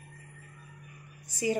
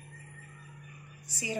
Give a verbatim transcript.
சீரகம்